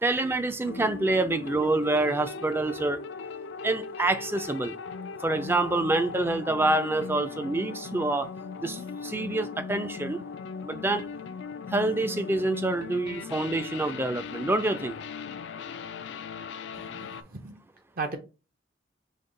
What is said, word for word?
Telemedicine can play a big role where hospitals are inaccessible. For example, mental health awareness also needs to uh, this serious attention. But then, healthy citizens are the foundation of development, don't you think? That